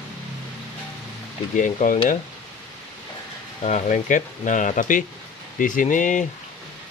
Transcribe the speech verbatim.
gigi engkolnya. Nah, lengket. Nah, tapi di sini